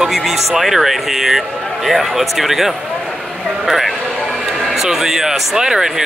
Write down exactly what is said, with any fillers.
Kobe beef slider right here. Yeah, let's give it a go. All right. So the uh, slider right here